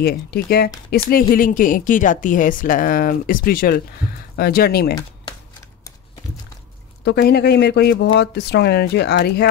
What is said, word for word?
ये ठीक है, इसलिए हीलिंग की, की जाती है इस स्पिरिचुअल जर्नी में। तो कहीं ना कहीं मेरे को ये बहुत स्ट्रॉन्ग एनर्जी आ रही है।